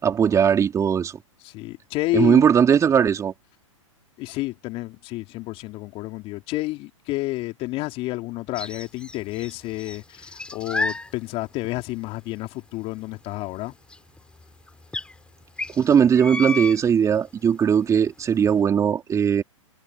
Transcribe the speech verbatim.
apoyar y todo eso. Sí, che, Es muy y, importante destacar eso. y sí, tenés, sí, cien por ciento concuerdo contigo. Che, ¿y que tenés así alguna otra área que te interese o pensás, te ves así más bien a futuro en donde estás ahora? Justamente yo me planteé esa idea y yo creo que sería bueno